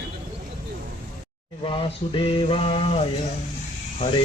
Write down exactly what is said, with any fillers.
वासुदेवाय हरे